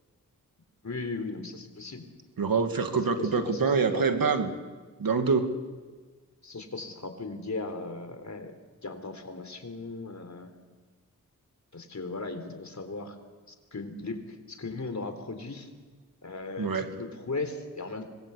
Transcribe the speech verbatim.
Oui, oui, donc ça c'est possible. Genre faire copain, Ça, copain, ça, ça, copain, et après, ça- bam, dans le dos. ça, je pense que ce sera un peu une guerre, euh, ouais, guerre d'information, euh, parce que voilà, ils voudront savoir ce que, les- ce que nous on aura produit, euh, toutes nos Ouais. prouesses, et en même